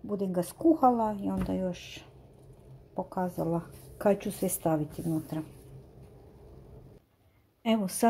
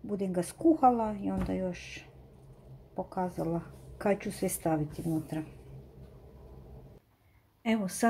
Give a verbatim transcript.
Budem ga skuhala i onda još pokazala kad ću sve staviti unutra. Evo sad